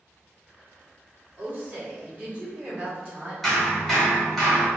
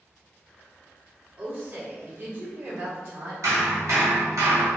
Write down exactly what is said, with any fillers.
Oh, say, did you hear about the time